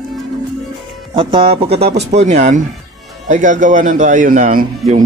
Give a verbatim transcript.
At uh, pagkatapos po niyan ay gagawa ng tayo ng yung